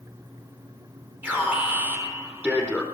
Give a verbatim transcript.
Danger.